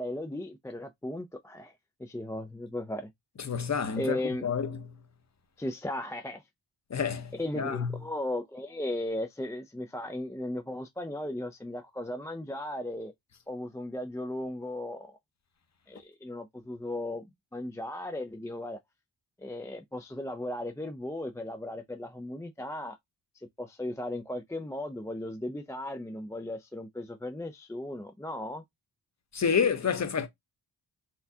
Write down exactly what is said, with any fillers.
Eh, lo di per l'appunto, eh, che ci cosa puoi fare? Ci può stare, in prima o Ehm, poi. Ci sta, eh. Eh, E gli chiaro. dico che se, se mi fa in- nel mio popolo spagnolo, dico se mi dà qualcosa da mangiare, ho avuto un viaggio lungo e e non ho potuto mangiare, gli dico guarda, eh, posso lavorare per voi, per lavorare per la comunità, se posso aiutare in qualche modo, voglio sdebitarmi, non voglio essere un peso per nessuno, no? Sì, questo è